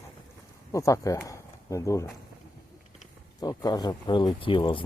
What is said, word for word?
Ну таке, не дуже. То каже, прилетіло.